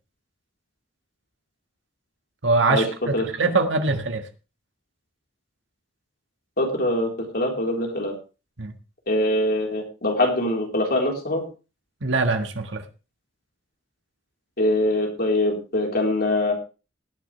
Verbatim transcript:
هو عاش في عايش فترة فترة الخلافة وقبل الخلافة. فترة في الخلافة قبل الخلافة. مم. إيه طب حد من الخلفاء نفسهم؟ لا لا، مش من الخلافة. إيه طيب كان